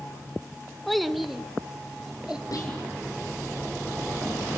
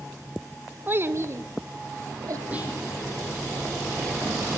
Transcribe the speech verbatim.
Hola, miren.